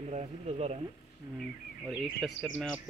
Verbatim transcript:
पंद्रह फीट दस बारह है ना। और एक टस्कर में आपको